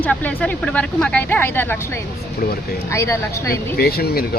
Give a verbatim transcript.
చెప్పలేదు సార్, ఇప్పటి వరకు మాకైతే ఐదారు లక్షలు అయింది. ఇప్పుడు వరకు ఐదారు లక్షలు అయింది. పేషెంట్ మీరు